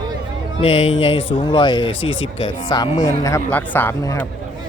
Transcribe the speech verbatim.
แม่ใหญ่สูงร้อยสี่สิบเกิดสามหมื่นนะครับรักสามนะครับ